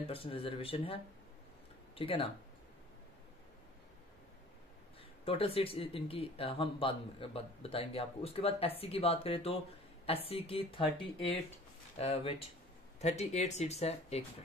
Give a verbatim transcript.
Percent reservation है, ठीक है ना। टोटल सीट्स इनकी हम बाद में बताएंगे आपको। उसके बाद एससी की बात करें तो एससी की thirty eight weight thirty eight seats है। एक मिनट,